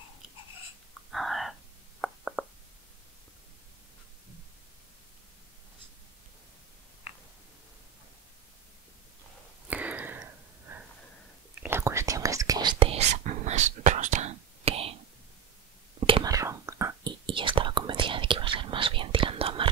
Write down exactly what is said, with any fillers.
La cuestión es que este es más rosa que, que marrón. Ah, y, y estaba convencida de que iba a ser más bien tirando a marrón.